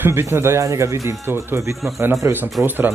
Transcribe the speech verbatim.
Bitno da ja njega vidim, to, to je bitno. Napravio sam prostora